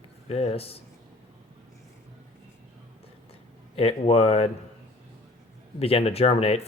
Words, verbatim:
this, it would begin to germinate